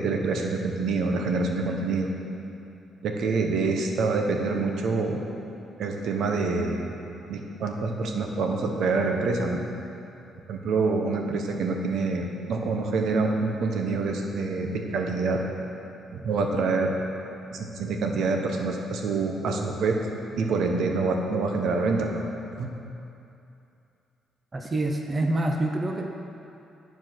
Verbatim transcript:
de la creación de contenido, la generación de contenido, ya que de esta va a depender mucho el tema de, de cuántas personas podamos atraer a la empresa, ¿no? Por ejemplo, una empresa que no tiene, no, no genera un contenido de, de, de calidad, no va a atraer suficiente cantidad de personas a su, a su web y por ende no va, no va a generar ventas, ¿no? Así es, es más, yo creo que